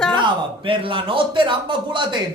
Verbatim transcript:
Brava, per la notte rammaculatente.